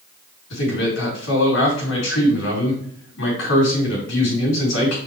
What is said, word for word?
To think of it, that fellow, after my treatment of him, my cursing and abusing him since I